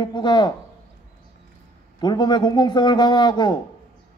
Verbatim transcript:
국가 돌봄의 공공성을 강화하고